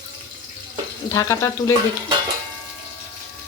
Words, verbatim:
ঢাকাটা তুলে দেখি।